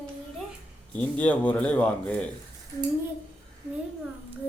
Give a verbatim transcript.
இந்திய பொருளை வாங்கு.